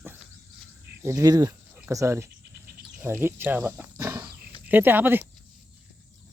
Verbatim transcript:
ఇది విరుగు ఒక్కసారి. అది చేప తెతే ఆపది